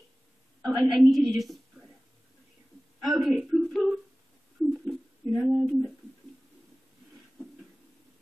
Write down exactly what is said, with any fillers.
Oh, I, I need you to just spread out. Okay, poof poof. Poof poof. You're not allowed to do that.